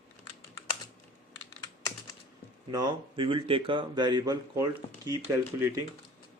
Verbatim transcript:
Now we will take a variable called keep calculating.